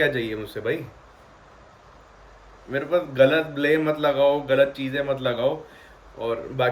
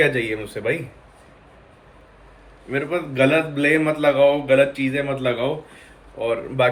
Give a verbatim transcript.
क्या चाहिए मुझसे भाई? मेरे पर गलत ब्लेम मत लगाओ, गलत चीज़ें मत लगाओ और बाकी